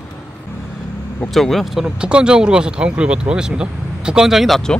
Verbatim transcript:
먹자고요? 저는 북광장으로 가서 다운클을 받도록 하겠습니다. 북광장이 낫죠?